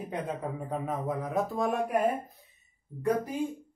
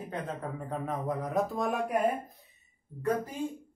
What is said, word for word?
पैदा करने का। ना वाला, रत वाला क्या है? गति